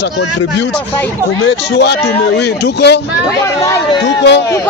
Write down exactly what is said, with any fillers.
contribute to make sure tumewin. Tuko tuko